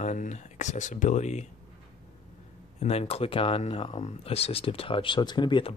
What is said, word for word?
on accessibility, and then click on um, assistive touch. So it's going to be at the